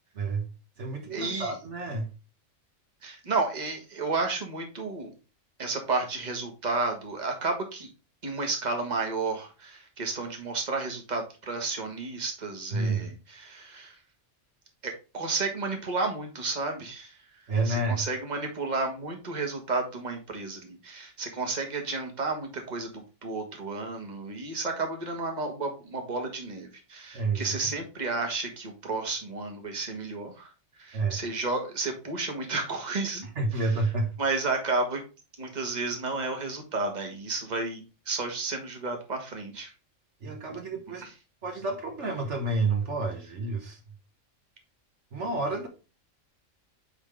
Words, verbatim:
né? Isso é muito engraçado, E né? não, e eu acho muito essa parte de resultado. Acaba que em uma escala maior, questão de mostrar resultado para acionistas, é, Hum. é, consegue manipular muito, sabe? É, Você né? consegue manipular muito o resultado de uma empresa ali. Você consegue adiantar muita coisa do, do outro ano e isso acaba virando uma, uma, uma bola de neve. É Porque isso. você sempre acha que o próximo ano vai ser melhor. É, Você joga, você puxa muita coisa, é verdade. mas acaba muitas vezes não é o resultado. Aí isso vai só sendo jogado para frente. E acaba que depois pode dar problema também, não pode? Isso. Uma hora